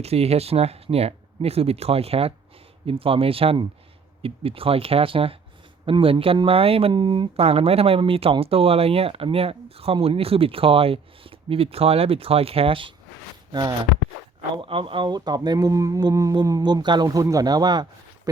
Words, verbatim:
ซี เอช นะเนี่ยนี่คือ Bitcoin Cash Information Bitcoin Cash นะมันเหมือนกันไหมมันต่างกันไหมทำไมมันมีสองตัวอะไรเงี้ยอันเนี้ยข้อมูลนี่คือ Bitcoin มี Bitcoin และ Bitcoin Cash อ่าเอาเอาเอาตอบในมุมมุมมุมมุมการลงทุนก่อนนะว่า